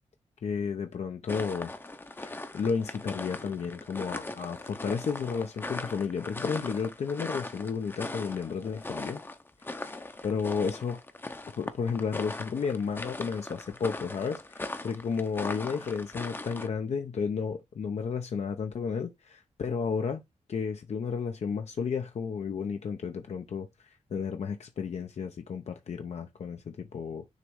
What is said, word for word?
que de pronto lo incitaría también como a fortalecer tu relación con tu familia. Porque, por ejemplo, yo tengo una relación muy bonita con los miembros de mi familia, pero eso, por, por ejemplo, la relación con mi hermano comenzó hace poco, ¿sabes? Porque como hay una diferencia tan grande, entonces no, no me relacionaba tanto con él, pero ahora que si tengo una relación más sólida es como muy bonito, entonces de pronto tener más experiencias y compartir más con ese tipo